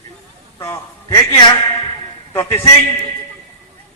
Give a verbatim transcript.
तो ठीक है, तो thí sinh